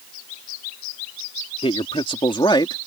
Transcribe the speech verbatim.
Get your principles right,